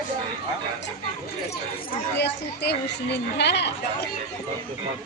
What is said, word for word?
Dia sute muslinda.